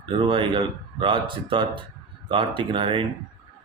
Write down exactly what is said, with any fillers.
நிர்வாகிகள் ராஜ், சித்தார்த், கார்த்திக், நரேன்,